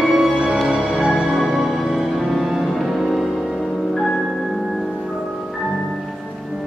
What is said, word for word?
(no speech)